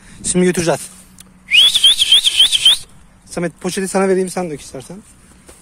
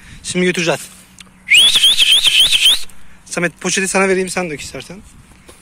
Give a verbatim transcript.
Şimdi götüreceğiz. Samet poşeti sana vereyim, sen dök istersen.